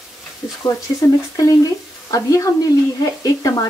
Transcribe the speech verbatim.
इसको अच्छे से मिक्स कर लेंगे। अब ये हमने ली है एक टमाटर